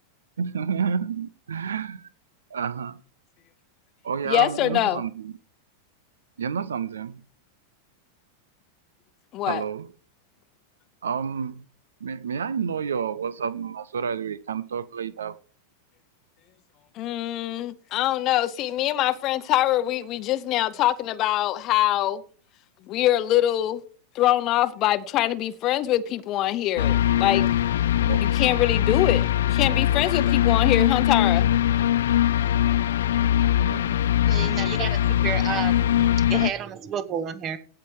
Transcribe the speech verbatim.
Uh-huh. Oh yeah, Yes you or know no? something. You know something. What? Hello. Um, may, may I know your WhatsApp number so that we can talk later? Mm, I don't know. See, me and my friend Tyra, we we just now talking about how we are a little thrown off by trying to be friends with people on here. Like you can't really do it. You can't be friends with people on here, huh, Tyra? You know, you gotta keep your um your head on a swivel on here.